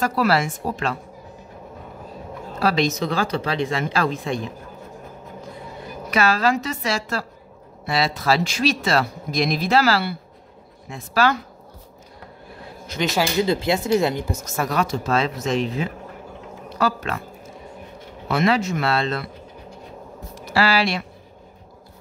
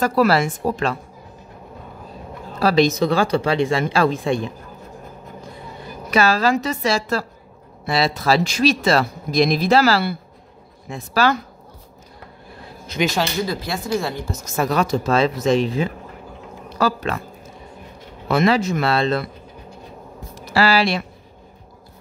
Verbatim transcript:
Ça commence. Hop là. Ah ben il se gratte pas les amis. Ah oui ça y est. quarante-sept. Euh, trente-huit. Bien évidemment. N'est-ce pas? Je vais changer de pièce les amis parce que ça gratte pas. Hein, vous avez vu. Hop là. On a du mal. Allez.